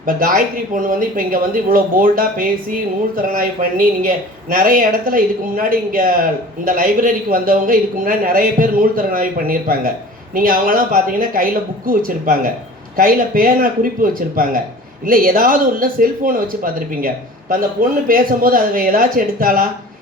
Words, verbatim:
இப்போ காயத்ரி பொண்ணு வந்து இப்போ இங்கே வந்து இவ்வளோ போல்டாக பேசி நூல் திறனாய்வு பண்ணி நீங்கள் நிறைய இடத்துல இதுக்கு முன்னாடி இங்கே இந்த லைப்ரரிக்கு வந்தவங்க இதுக்கு முன்னாடி நிறைய பேர் நூல் திறனாய்வு பண்ணியிருப்பாங்க. நீங்கள் அவங்களாம் பார்த்தீங்கன்னா கையில் புக்கு வச்சுருப்பாங்க, கையில் பேனா குறிப்பு வச்சுருப்பாங்க, இல்லை ஏதாவது உள்ள செல்ஃபோனை வச்சு பார்த்துருப்பீங்க. இப்போ அந்த பொண்ணு பேசும்போது அதை ஏதாச்சும் எடுத்தாளா,